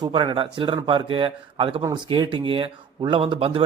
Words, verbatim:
சூப்பரான இடம். Children park, அதுக்கப்புறம் உங்களுக்கு ஸ்கேட்டிங்கு, உள்ள வந்து பந்து